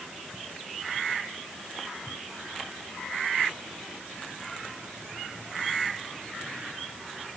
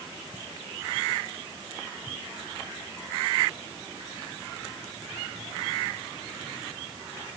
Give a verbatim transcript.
(no speech)